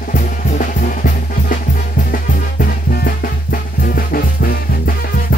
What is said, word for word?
(no speech)